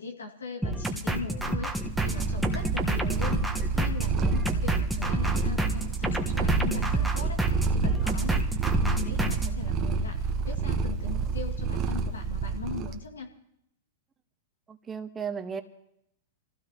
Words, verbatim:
Di cà phê và chỉ tính mồ hôi thì phải có sống rất là nhiều luôn. Nên là trong cái việc của chúng ta sử dụng sản phẩm rất là tốt đấy. Vẫn có những cái có thể là ngồi lại viết ra từng cái mục tiêu cho cuộc sống của bạn mà bạn mong muốn trước nha. Ok ok mình nghe